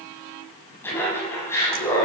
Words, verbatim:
(no speech)